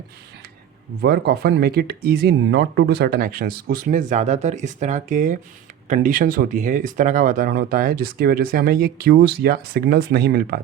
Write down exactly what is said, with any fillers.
Work often make it easy not to do certain actions, उसमें ज़्यादातर इस तरह के कंडीशंस होती है, इस तरह का वातावरण होता है जिसकी वजह से हमें ये क्यूज़ या सिग्नल्स नहीं मिल पाते।